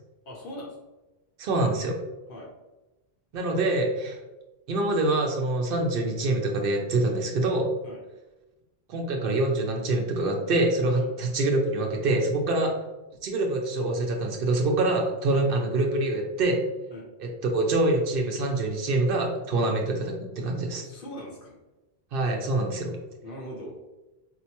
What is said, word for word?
あ、そうなんですそうなんですよ。か。はい。なので、今まではそのさんじゅうにチームとかでやってたんですけど、はい。今回からよんじゅうななチームとかがあって、それをははい。はちグループに分けて、そこから、はちグループがちょっと忘れちゃったんですけど、そこからトーナ、あの、グループリーグやって、はい。えっと、上位のチームさんじゅうにチームがトーナメントで戦うって感じです。そうなんですか。はい、そうなんですよ。なるほど。